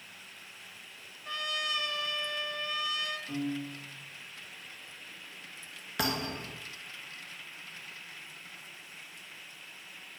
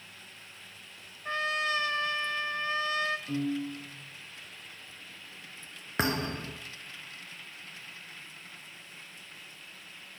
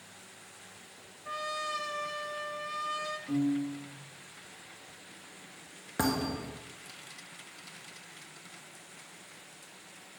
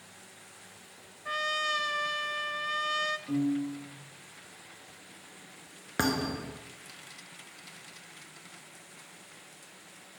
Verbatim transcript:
(no speech)